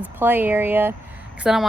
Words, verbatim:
play area because I don't want